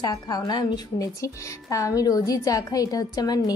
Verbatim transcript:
চা খাও না, আমি শুনেছি। তা আমি রোজই চা খাই, এটা হচ্ছে আমার